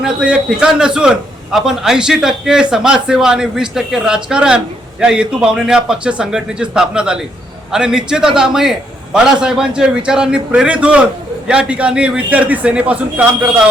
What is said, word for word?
एक ठिकाण नसून आपण ऐंशी टक्के समाजसेवा आणि वीस टक्के राजकारण या हेतू भावनेने या पक्ष संघटनेची स्थापना झाली आणि निश्चितच आम्ही बाळासाहेबांच्या विचारांनी प्रेरित होऊन या ठिकाणी विद्यार्थी सेनेपासून काम करत आहोत।